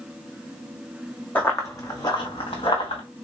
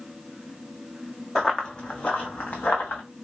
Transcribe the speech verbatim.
(no speech)